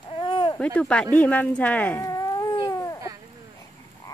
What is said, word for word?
Mới tụ bà đi mâm sao